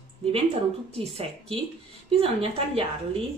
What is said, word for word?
diventano tutti secchi, bisogna tagliarli